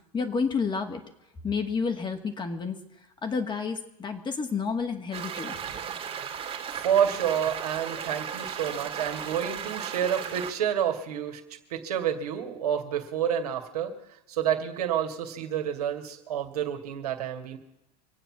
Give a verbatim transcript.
We are going to love it. Maybe you will help me convince other guys that this is normal and healthy for you. For sure, and thank you so much. I'm going to share a picture of you, picture with you of before and after, so that you can also see the results of the routine that I am